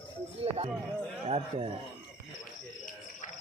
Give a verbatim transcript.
யார்கிட்ட